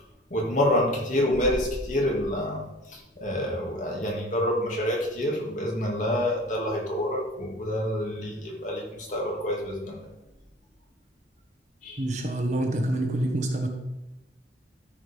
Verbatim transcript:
واتمرن كتير ومارس كتير يعني جرب مشاريع كتير باذن الله، ده اللي هيطورك وده اللي يبقى ليك مستقبل كويس باذن الله. ان شاء الله انت كمان يكون ليك مستقبل